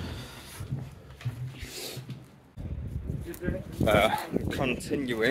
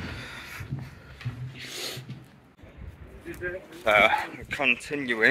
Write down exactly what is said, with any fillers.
So, continuing.